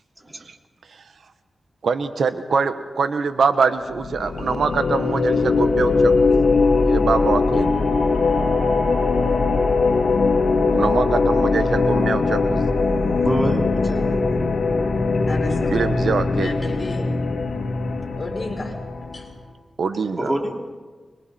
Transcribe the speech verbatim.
Kwani kwani yule baba alifusha, kuna mwaka hata mmoja alishagombea uchaguzi, yule baba wa Kenya. Kuna mwaka hata mmoja alishagombea uchaguzi, yule mzee wa Kenya Odinga Odinga